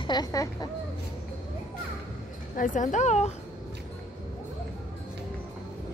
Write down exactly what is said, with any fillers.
Nós andamos.